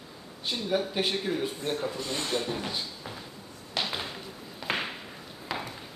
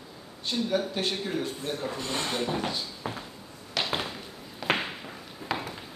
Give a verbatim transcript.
Şimdiden teşekkür ediyoruz buraya katıldığınız, geldiğiniz için.